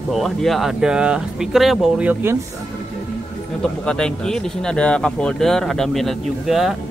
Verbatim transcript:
Bawah dia ada speaker ya, Bauer Wilkins. Ini untuk buka tangki. Di sini ada cup holder, ada ambient light juga.